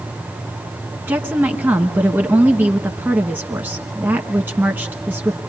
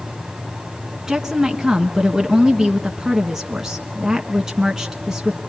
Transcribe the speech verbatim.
Jackson might come, but it would only be with a part of his force, that which marched the swift